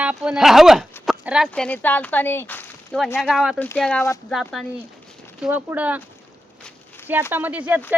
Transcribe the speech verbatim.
आपण रस्त्याने चालताना किंवा ह्या गावातून त्या गावात जाताना किंवा कुठं शेतामध्ये शेतकरी